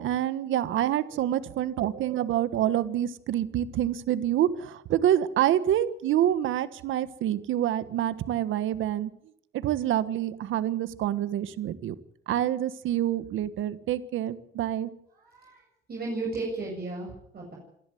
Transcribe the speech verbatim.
And yeah, I had so much fun talking about all of these creepy things with you, because I think you match my freak, you at- match my vibe, and it was lovely having this conversation with you. I'll just see you later. Take care. Bye. Even you take care, dear. Bye bye.